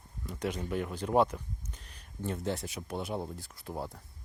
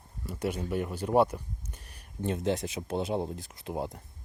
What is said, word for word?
На тиждень би його зірвати, днів десять, щоб полежало, тоді скуштувати.